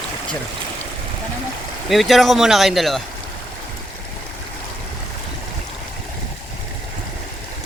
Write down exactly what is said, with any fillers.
Picture. Pipicturean ko muna kayong dalawa.